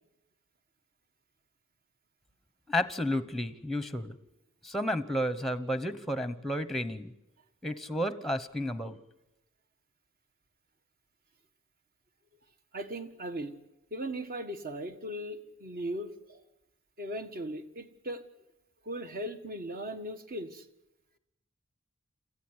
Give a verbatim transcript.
Absolutely, you should. Some employers have budget for employee training. It's worth asking about. I think I will. Even if I decide to l- leave eventually, it uh, could help me learn new skills.